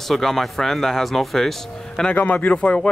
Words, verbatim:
So got my friend that has no face, and I got my beautiful wife.